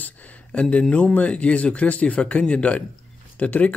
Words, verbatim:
en de Name Jesu Christi verkündigen. De